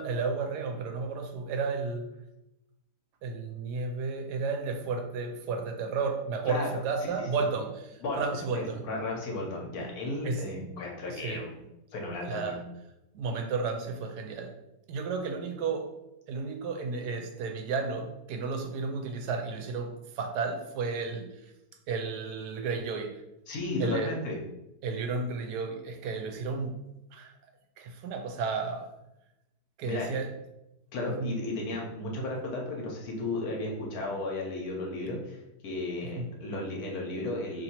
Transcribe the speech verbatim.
El agua Raygon, pero no me acuerdo su... Era el... El nieve... Era el de Fuerte, Fuerte Terror. Me acuerdo su Claro, sí, casa. sí, sí. Bolton. Bolton, Ramsay eso, Bolton. Ra- Ramsay Bolton. Ya, él Es... eh, encuentro que es Sí. fenomenal también. La... Momento Ramsay fue genial. Yo creo que el único... El único en este villano que no lo supieron utilizar y lo hicieron fatal fue el, el Greyjoy. Sí, El, totalmente. el Euron Greyjoy. Es que lo hicieron... Que fue una cosa que Mira, decía... claro, y, y tenía mucho para explotar porque no sé si tú habías escuchado o habías leído los libros, que Ujú. los li- en los libros el